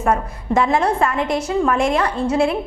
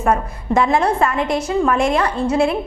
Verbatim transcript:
ధర్నాలో sanitation, malaria, engineering